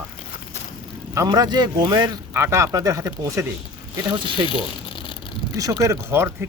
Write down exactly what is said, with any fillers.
আমরা যে গমের আটা আপনাদের হাতে পৌঁছে দিই, এটা হচ্ছে সেই গম। কৃষকের ঘর থেকে